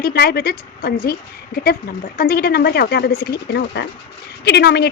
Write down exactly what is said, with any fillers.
Multiplied with its consecutive number. Consecutive number क्या होता है यहाँ पे बेसिकली इतना होता है कि डिनोमिनेटर